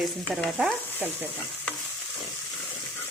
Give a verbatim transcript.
వేసిన తర్వాత కలిపేద్దాం.